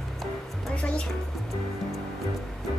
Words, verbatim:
我是说一产。